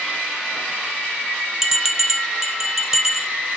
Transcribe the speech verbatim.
(no speech)